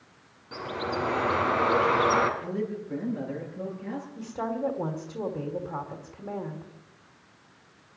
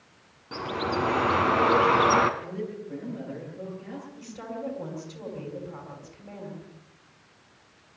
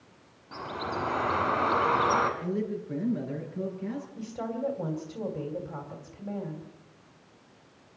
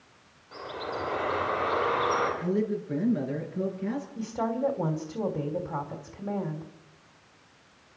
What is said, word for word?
I lived with grandmother at Cove Castle. He started at once to obey the prophet's command.